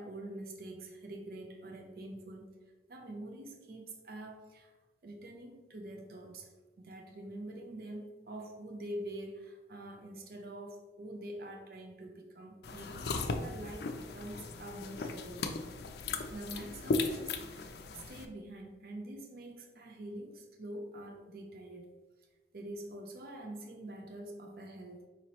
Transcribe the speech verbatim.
old mistakes, regret, or a painful, the memories keeps uh, returning to their thoughts, that remembering them of who they were uh, instead of who they are trying to become makes the life becomes uh, more forgiving. The mind sometimes stay behind, and this makes a healing slow or the tired. There is also a unseen battles of a health